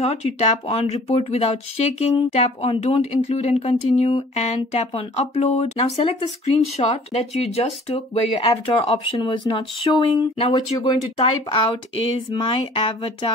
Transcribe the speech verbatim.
You tap on report without shaking, tap on don't include and continue, and tap on upload. Now select the screenshot that you just took where your avatar option was not showing. Now what you're going to type out is my avatar